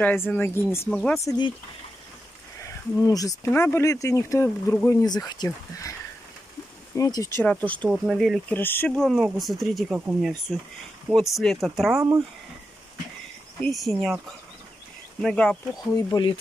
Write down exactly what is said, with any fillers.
Из-за ноги не смогла садить. У мужа спина болит, и никто другой не захотел. Видите, вчера то, что вот на велике расшибла ногу. Смотрите, как у меня все. Вот след от рамы и синяк. Нога опухла и болит.